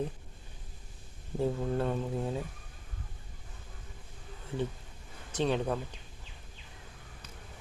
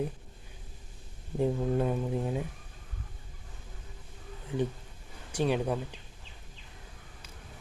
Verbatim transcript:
ഇത് ഫുള്ള് നമുക്കിങ്ങനെ വലിച്ചിങ്ങെടുക്കാൻ പറ്റും.